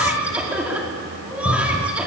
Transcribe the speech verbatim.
(no speech)